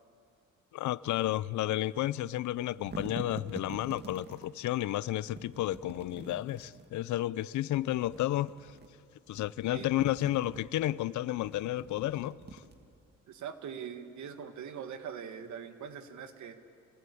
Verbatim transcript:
Ah, claro, la delincuencia siempre viene acompañada de la mano con la corrupción y más en ese tipo de comunidades. Es algo que sí siempre he notado. Pues al final Sí, termina haciendo lo que quieren con tal de mantener el poder, ¿no? exacto, y, y es como te digo, deja de, de delincuencia, sino es que